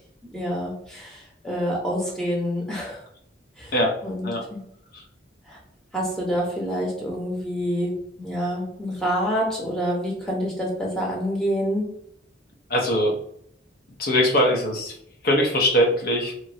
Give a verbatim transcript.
Ja, äh, Ausreden. Ja, Und ja. hast du da vielleicht irgendwie, ja, 'n Rat oder wie könnte ich das besser angehen? Also, zunächst mal ist es völlig verständlich